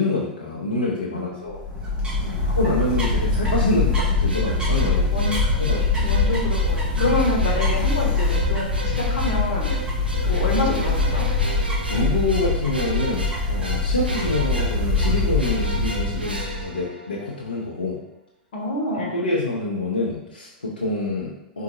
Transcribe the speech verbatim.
있는 거니까 운동량이 되게 많아서 하고 나면 되게 살 빠지는 결과가 있다는 거예요. 그러면 만약에 한 번 이제 운동 시작하면 뭐 얼마 정도 하는 거야? 농구 같은 경우는 어, 시합 기준으로는 십이 분, 십이 분, 십이 분 네 쿼터 하는 거고 아. 일거리에서 하는 거는 보통 어,